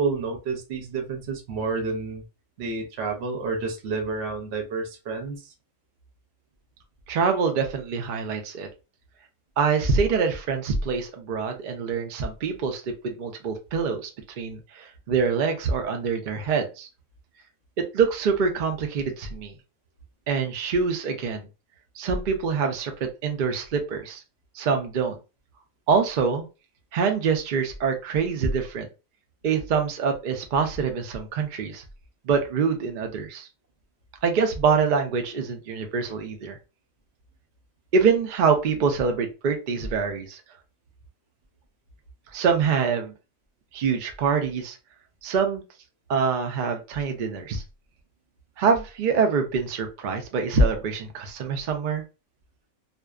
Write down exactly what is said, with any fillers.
People notice these differences more than they travel or just live around diverse friends? Travel definitely highlights it. I stayed at a friend's place abroad and learned some people sleep with multiple pillows between their legs or under their heads. It looked super complicated to me. And shoes again. Some people have separate indoor slippers, some don't. Also, hand gestures are crazy different. A thumbs up is positive in some countries, but rude in others. I guess body language isn't universal either. Even how people celebrate birthdays varies. Some have huge parties, some uh, have tiny dinners. Have you ever been surprised by a celebration custom somewhere?